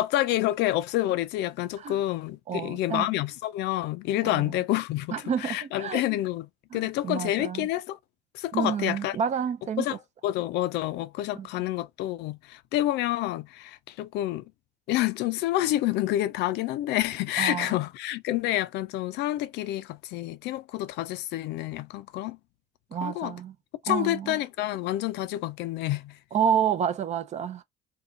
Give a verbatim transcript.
갑자기 그렇게 없애버리지? 약간 조금 이게, 어, 이게 참, 마음이 앞서면 일도 안 어, 되고 뭐도 안 되는 것 같아. 근데 조금 맞아. 재밌긴 했었을 것 같아. 음, 약간 맞아. 워크숍, 재밌었어. 맞아, 맞아. 워크숍 가는 것도 어떻게 보면 조금 그냥 좀 술 마시고 약간 그게 다긴 한데 어, 근데 약간 좀 사람들끼리 같이 팀워크도 다질 수 있는 약간 그런 그런 것 같아. 맞아. 합창도 어, 했다니까 완전 다지고 왔겠네. 어, 맞아, 맞아.